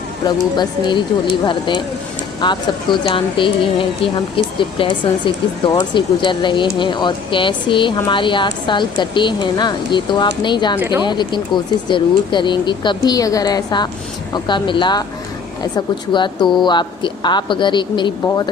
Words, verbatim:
प्रभु बस मेरी झोली भर दें। आप सब तो जानते ही हैं कि हम किस डिप्रेशन से, किस दौर से गुजर रहे हैं और कैसे हमारे आठ साल कटे हैं ना, ये तो आप नहीं जानते हैं, लेकिन कोशिश ज़रूर करेंगे। कभी अगर ऐसा मौका मिला, ऐसा कुछ हुआ तो आपके आप अगर एक मेरी बहुत